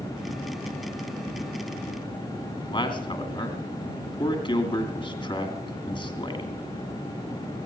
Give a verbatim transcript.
Last, however, poor Gilbert was trapped and slain.